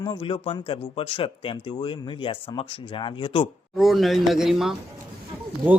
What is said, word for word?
વિલોપન કરવું પડશે તેમ તેઓએ મીડિયા સમક્ષ જણાવ્યું હતું. નવી નગરીમાં ભોગ